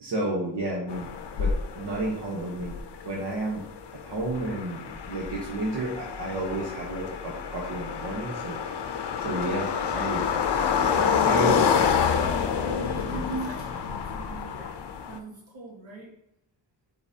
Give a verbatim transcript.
So yeah, but not in home. I mean, when I am at home and like it's winter, I, I always have a cup of coffee in the morning. So, so yeah, I, I guess